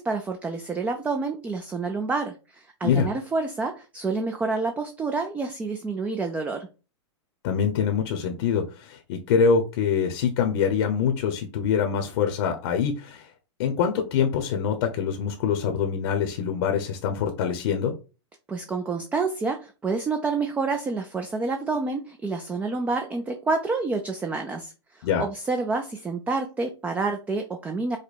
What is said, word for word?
para fortalecer el abdomen y la zona lumbar. Al Mira, ganar fuerza, suele mejorar la postura y así disminuir el dolor. también tiene mucho sentido y creo que sí cambiaría mucho si tuviera más fuerza ahí. ¿En cuánto tiempo se nota que los músculos abdominales y lumbares se están fortaleciendo? Pues con constancia puedes notar mejoras en la fuerza del abdomen y la zona lumbar entre cuatro y ocho semanas. Ya. Observa si sentarte, pararte o caminar